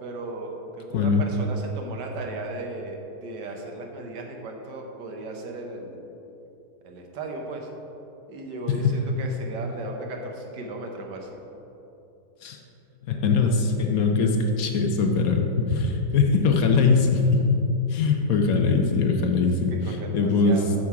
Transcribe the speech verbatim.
pero creo que una Bueno, persona se tomó la tarea de, de hacer las medidas de cuánto podría ser el, el estadio, pues, y llegó diciendo que sería alrededor de catorce kilómetros o así. no sé, nunca escuché eso, pero ojalá y sí. Ojalá y sí, ojalá y sí. Que con el Hemos,